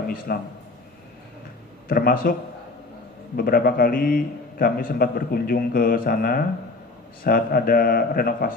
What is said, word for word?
Islam. Termasuk beberapa kali kami sempat berkunjung ke sana saat ada renovasi